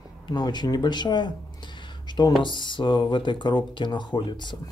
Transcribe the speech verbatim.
Она очень небольшая. Что у нас в этой коробке находится?